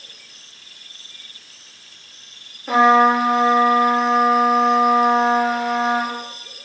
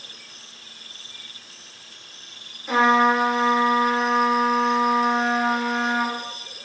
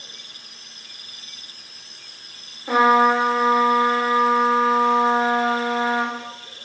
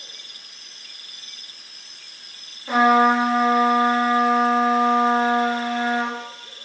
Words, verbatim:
(no speech)